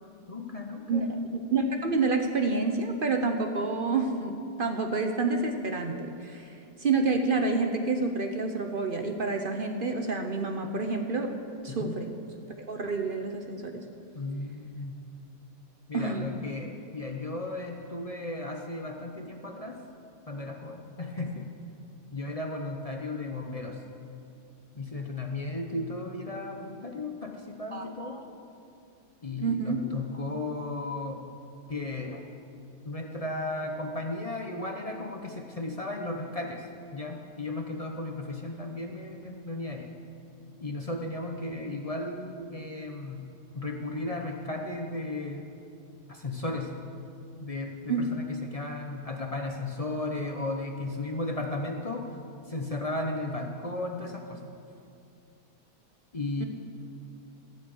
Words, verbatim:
N no recomiendo la experiencia, pero tampoco tampoco es tan desesperante. Sino que hay, claro, hay gente que sufre de claustrofobia y para esa gente, o sea, mi mamá, por ejemplo, sufre, sufre horrible en los ascensores. Mm, Mira, lo que, mira, yo estuve hace bastante tiempo atrás, cuando era joven, yo era voluntario de bomberos. Hice entrenamiento y todo, y era voluntario, participante y todo. Y nos Ujú. tocó que nuestra compañía igual era como que se especializaba en los rescates, ¿ya? Y yo más que todo por mi profesión también me, me- me unía ahí. Y nosotros teníamos que igual eh, recurrir a rescates de ascensores, de, de personas que se quedaban atrapadas en ascensores o de que en su mismo departamento se encerraban en el balcón, todas esas cosas. Y